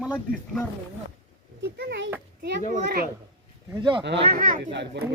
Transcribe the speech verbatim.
मला दिसणार नाही ना तिथं नाही त्याच्या वर आहे ह्याच्या